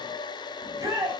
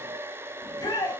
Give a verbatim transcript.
Good.